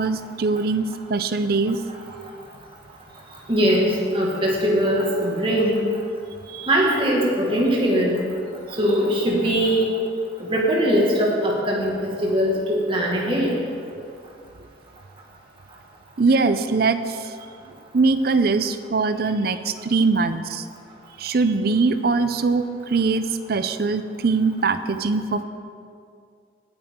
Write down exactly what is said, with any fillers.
Was during special days. Yes, uh, festivals bring high sales potential. So, should we prepare a list of upcoming festivals to plan ahead? Yes, let's make a list for the next three months. Should we also create special theme packaging for